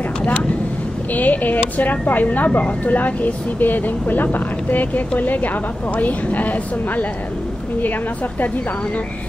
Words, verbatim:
e eh, c'era poi una botola che si vede in quella parte che collegava poi eh, insomma l, quindi era una sorta di vano